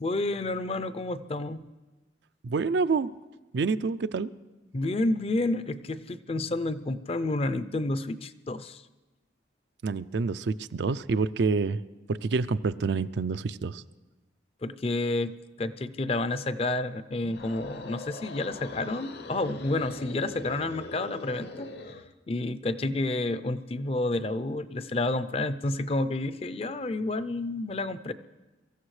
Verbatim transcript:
Bueno, hermano, ¿cómo estamos? Buena, po. Bien, ¿y tú? ¿Qué tal? Bien, bien. Es que estoy pensando en comprarme una Nintendo Switch dos. ¿Una Nintendo Switch dos? ¿Y por qué, por qué quieres comprarte una Nintendo Switch dos? Porque caché que la van a sacar eh, como, no sé si ya la sacaron. Oh, bueno, si ya la sacaron al mercado, la preventa. Y caché que un tipo de la U le- se la va a comprar, entonces como que dije, ya, igual me la compré.